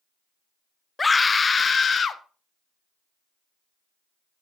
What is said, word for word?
(no speech)